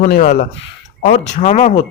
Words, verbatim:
होने वाला और झामा होता